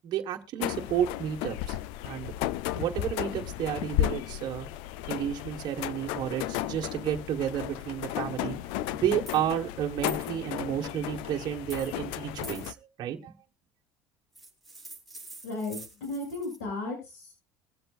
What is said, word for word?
they actually support meetups, and whatever meetups they are, either it's a engagement ceremony or it's just a get together between the family, they are uh, mentally and emotionally present there in each phase, right? Right. And I think that's